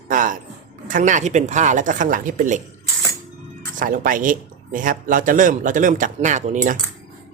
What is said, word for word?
อ่าข้างหน้าที่เป็นผ้าแล้วก็ข้างหลังที่เป็นเหล็กใส่ลงไปอย่างนี้นะครับเราจะเริ่มเราจะเริ่มจากหน้าตัวนี้นะ